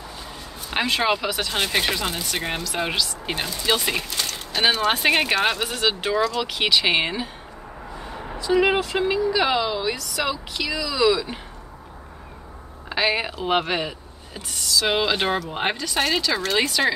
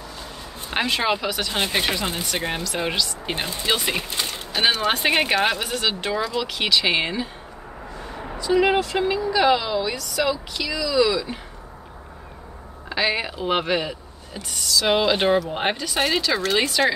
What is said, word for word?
I'm sure I'll post a ton of pictures on Instagram, so just, you know, you'll see. And then the last thing I got was this adorable keychain. It's a little flamingo. He's so cute. I love it. It's so adorable. I've decided to really start